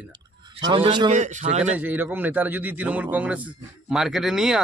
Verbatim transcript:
সেখানে এইরকম নেতারা যদি তৃণমূল কংগ্রেস মার্কেটে নিয়ে